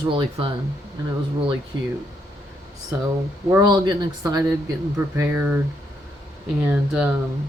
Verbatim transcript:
really fun, and it was really cute. So we're all getting excited, getting prepared, and um,